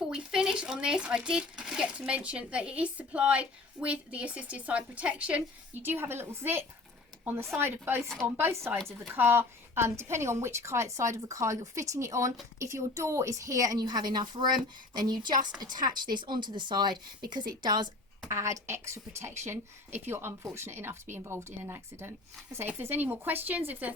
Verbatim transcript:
Before we finish on this, I did forget to mention that it is supplied with the assisted side protection. You do have a little zip on the side of both on both sides of the car, um, depending on which side of the car you're fitting it on. If your door is here and you have enough room, then you just attach this onto the side, because it does add extra protection if you're unfortunate enough to be involved in an accident. I say, if there's any more questions, if there